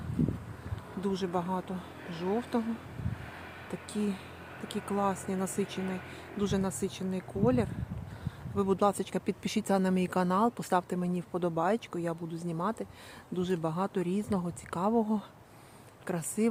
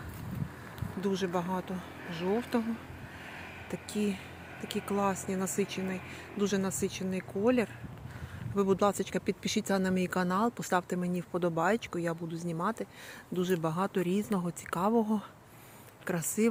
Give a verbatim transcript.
Дуже багато жовтого. Такі, такі класні, насичений, дуже насичений колір. Ви, будь ласка, підпишіться на мій канал, поставте мені вподобайку, я буду знімати дуже багато різного, цікавого, красивого.